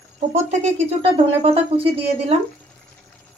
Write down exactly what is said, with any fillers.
উপর থেকে কিছুটা ধনেপাতা কুচি দিয়ে দিলাম।